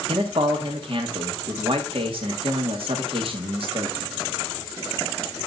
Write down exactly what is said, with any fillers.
Kenneth followed him mechanically, with white face and a feeling of suffocation in his throat.